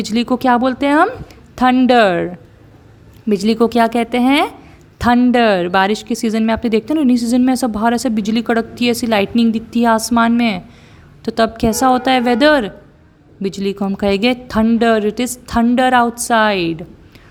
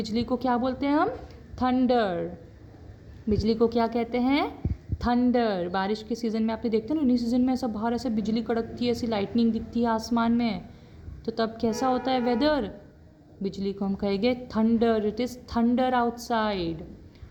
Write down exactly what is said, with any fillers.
बिजली को क्या बोलते हैं हम? थंडर। बिजली को क्या कहते हैं? थंडर। बारिश के सीज़न में आपने देखते हैं ना, इन्हीं सीज़न में ऐसा बाहर ऐसे बिजली कड़कती है, ऐसी लाइटनिंग दिखती है आसमान में, तो तब कैसा होता है वेदर? बिजली को हम कहेंगे thunder. It is thunder outside.